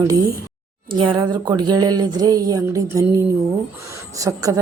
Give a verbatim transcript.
ನೋಡಿ, ಯಾರಾದರೂ ಕೊಡಿಗೆಳಲ್ಲಿದ್ದರೆ ಈ ಅಂಗಡಿಗೆ ಬನ್ನಿ ನೀವು. ಸಕ್ಕತ್ತ